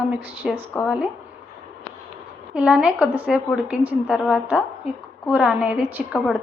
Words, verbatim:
Mix చేసుకోవాలి. ఇలానే కొద్దిసేపు ఉడికించిన తర్వాత ఈ కూర అనేది చిక్కబడుతుంది.